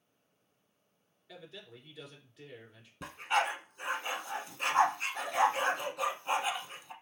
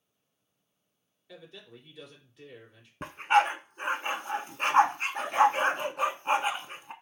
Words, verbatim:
Evidently, he doesn't dare venture.